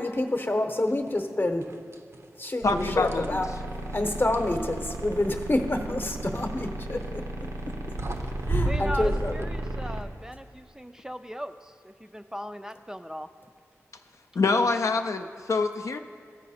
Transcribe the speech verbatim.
People show up, so we've just been shooting about, about and star meters. We've been talking about star meters. Wait, no, I was curious, uh, Ben, if you've seen Shelby Oaks, if you've been following that film at all. No, I haven't. So here,